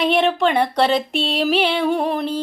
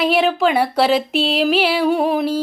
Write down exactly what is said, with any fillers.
हेरपण करती मेहुणी।